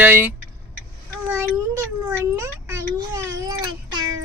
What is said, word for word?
aí?